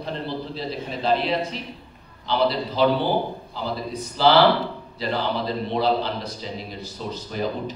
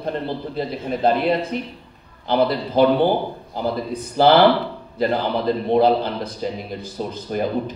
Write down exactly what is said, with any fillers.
স্থানের মধ্য দিয়ে যেখানে দাঁড়িয়ে আছি, আমাদের ধর্ম, আমাদের ইসলাম যেন আমাদের মোরাল আন্ডারস্ট্যান্ডিং এর সোর্স হয়ে উঠে।